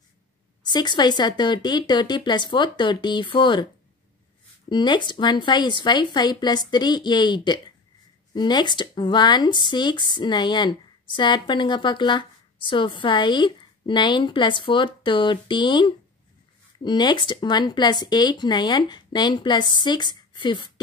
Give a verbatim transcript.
six fives are thirty, thirty plus four, thirty-four. Next, one five is five, five plus three, eight. Next, one, six, nine. So, add pannunga paakalam. So, five, nine plus four, thirteen. Next, one plus eight, nine. nine plus six, fifteen.